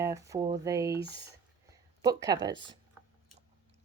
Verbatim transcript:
for these book covers.